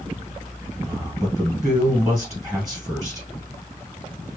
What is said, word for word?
But the bill must pass first.